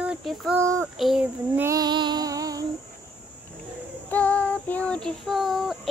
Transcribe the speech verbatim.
Beautiful evening, the beautiful